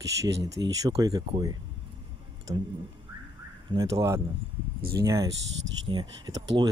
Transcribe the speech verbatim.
исчезнет, и еще кое-какой. Потом... Ну это ладно, извиняюсь, точнее, это плохо.